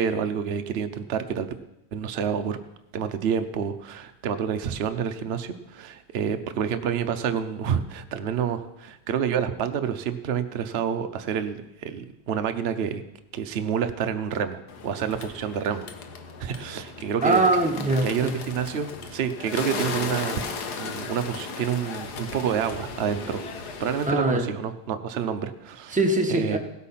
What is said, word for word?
o algo que he querido intentar, que tal vez no se ha dado por temas de tiempo, temas de organización en el gimnasio. Eh, porque, por ejemplo, a mí me pasa con, tal vez no, creo que yo a la espalda, pero siempre me ha interesado hacer el, el, una máquina que, que simula estar en un remo, o hacer la función de remo. que creo que, ah, yeah. que ahí en el gimnasio, sí, que creo que tiene una, una función, tiene un, un poco de agua adentro. Probablemente ah, lo conocí, ¿no? ¿no? No sé el nombre. Sí, sí, sí. Eh,